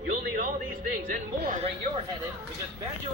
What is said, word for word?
You'll need all these things and more where you're headed because Banjo